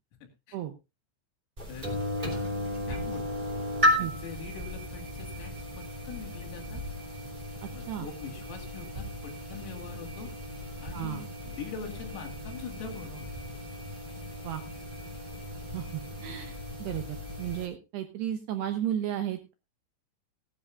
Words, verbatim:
हो. तर त्यामुळं हं. त्यांचे रिडेव्हलपमेंटचे फ्लॅट्स पटकन विकले जातात. अ, अच्छा. लोक विश्वास ठेवतात, पटकन व्यवहार होतो आणि हां. दीड वर्षात बांधकाम सुद्धा पूर्ण होतं. वाह! बरोबर. म्हणजे काहीतरी समाजमूल्य आहेत